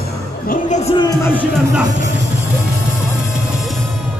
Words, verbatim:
반갑습니다. 날씨란다.